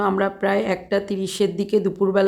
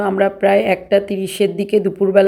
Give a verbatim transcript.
আমরা প্রায় একটা তিরিশের দিকে দুপুরবেলা